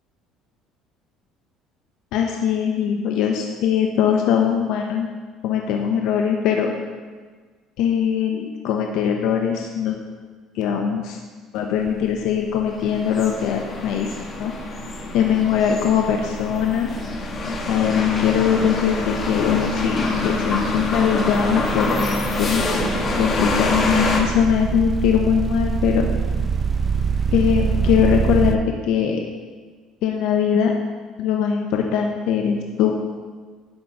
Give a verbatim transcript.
Así es, hijo. Yo sé, todos somos humanos, cometemos errores, pero eh, cometer errores no, digamos, va a permitir seguir cometiéndolo, quedarme ahí, ¿no? De mejorar como persona. Ahora quiero decirte que sí, te siento saludable, pero eso me hace sentir muy mal, pero eh, quiero recordarte que en la vida lo más importante eres tú.